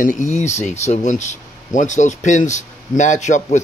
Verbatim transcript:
and easy. So once once those pins match up with